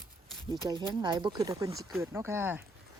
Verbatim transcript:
ดีใจแห้งหลายบ่คือแต่เพิ่นสิเกิดเนาะค่ะ